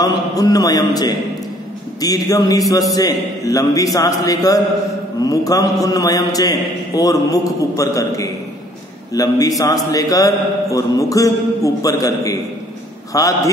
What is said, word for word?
उन्नमयम चे, दीर्घम निश्वास से लंबी सांस लेकर, मुखम उन्नमयम चे और मुख ऊपर करके, लंबी सांस लेकर और मुख ऊपर करके, हाथ